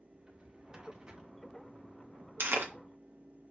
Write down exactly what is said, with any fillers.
(no speech)